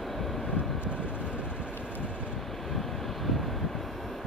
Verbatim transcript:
(no speech)